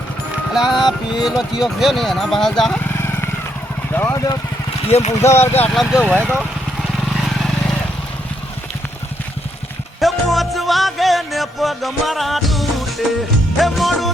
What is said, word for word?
અને આ પેલો ચિયોક છે ને એના પાસે જા જવા દો એમ પૂછા વાર કે આટલા કેવું હોય તો પાંચ વાગે ને પગ મારા તૂટે